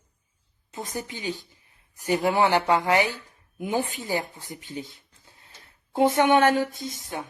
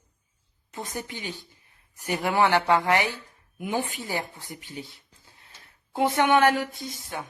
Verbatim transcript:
pour s'épiler. C'est vraiment un appareil non filaire pour s'épiler. Concernant la notice,